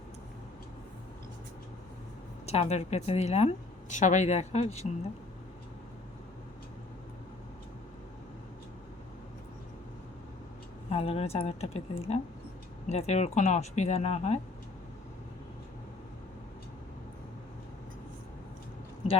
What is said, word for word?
চাদর পেতে দিলাম, সবাই দেখো সুন্দর। ভালো করে চাদরটা পেতে দিলাম যাতে ওর কোনো অসুবিধা না হয়।